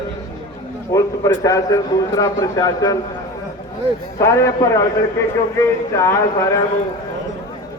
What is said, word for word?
police ਪ੍ਰਸ਼ਾਸਨ, ਦੂਸਰਾ ਪ੍ਰਸ਼ਾਸਨ, ਸਾਰੇ ਆਪਾਂ ਰਲ ਮਿਲ ਕੇ, ਕਿਉਂਕਿ ਚਾਹ ਸਾਰਿਆਂ ਨੂੰ